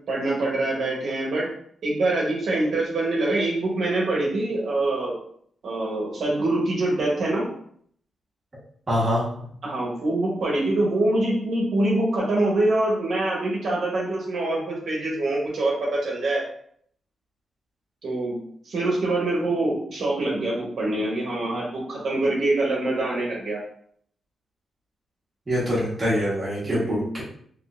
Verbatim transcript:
पढ़ना पड़ रहा है, बैठे हैं, बट एक बार अजीब सा इंटरेस्ट बनने लगा। एक बुक मैंने पढ़ी थी सदगुरु की जो डेथ है ना, हाँ हाँ वो बुक पढ़ी थी, तो वो मुझे इतनी पूरी बुक खत्म हो गई और मैं अभी भी चाहता था कि उसमें और कुछ पेजेस हों, कुछ और पता चल जाए। तो फिर उसके बाद मेरे को शौक लग गया बुक पढ़ने का कि हाँ हर बुक खत्म करके एक अलग मजा आने लग गया। ये तो लगता ही है भाई कि बुक